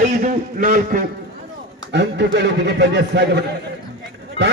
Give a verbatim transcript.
ಐದು ನಾಲ್ಕು ಅಂಕಗಳೊಂದಿಗೆ ಪಂದ್ಯ ಸಾಗಬೇಕು.